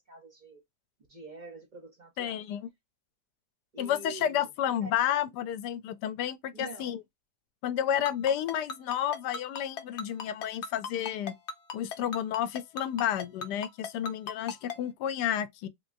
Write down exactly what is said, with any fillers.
casas de, de ervas, de produtos naturais. Tem. E, e você chega a flambar, é. por exemplo, também? Porque, Não. assim, quando eu era bem mais nova, eu lembro de minha mãe fazer o estrogonofe flambado, né? Que, se eu não me engano, acho que é com conhaque.